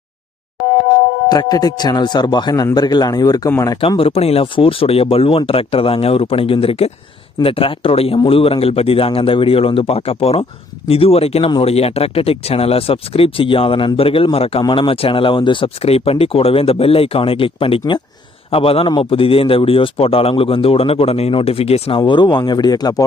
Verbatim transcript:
Tractor Tech channel சார்பாக நண்பர்கள் அனைவருக்கும் வணக்கம். விற்பனையில் ஃபோர்ஸுடைய பல்வோன் டிராக்டர் தாங்க விற்பனைக்கு வந்திருக்கு. இந்த டிராக்டருடைய முழு விவரங்கள் பற்றி தாங்க அந்த வீடியோவில் வந்து பார்க்க போகிறோம். இது வரைக்கும் நம்மளுடைய டிராக்டர்டெக் சேனலை சப்ஸ்கிரைப் செய்யாத நண்பர்கள் மறக்காம நம்ம சேனலை வந்து சப்ஸ்கிரைப் பண்ணி கூடவே இந்த பெல் ஐக்கானை கிளிக் பண்ணிக்கங்க. அப்போ தான் நம்ம புதிதே இந்த வீடியோஸ் போட்டாலும் உங்களுக்கு வந்து உடனுக்குடனே நோட்டிஃபிகேஷனாக வரும். வாங்க வீடியோக்கில் போ